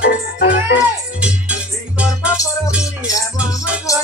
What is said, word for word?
(no speech)